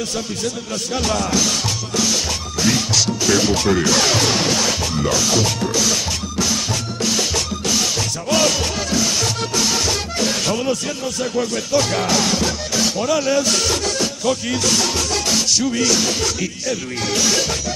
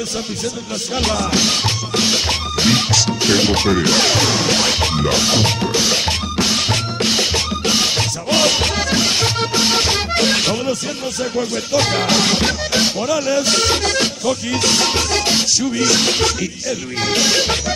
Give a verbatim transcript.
San Vicente de Tlaxcala. Mix Pedro Pérez, La Costa. Sabor. Todos los ciernos de Huehuetoca, Morales, Coquis, Shubi y Edwin.